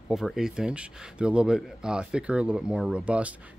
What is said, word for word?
over eighth inch. They're a little bit uh, thicker, a little bit more robust,